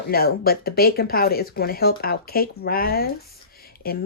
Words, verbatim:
No, but the baking powder is going to help our cake rise and